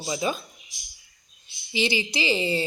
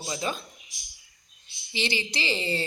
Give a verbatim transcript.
ಹೋಗೋದು. ಈ ರೀತಿ